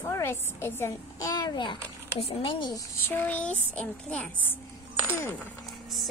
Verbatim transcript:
forest is an area with many trees and plants. Hmm.